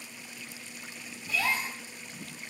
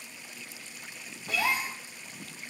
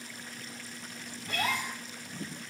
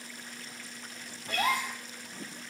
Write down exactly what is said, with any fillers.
(no speech)